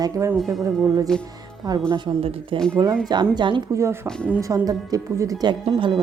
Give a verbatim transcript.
একেবারে মুখে করে বললো যে পারবো না সন্ধ্যা দিতে। আমি বললাম যে আমি জানি পুজো সন্ধ্যা দিতে পুজো দিতে একদম ভালো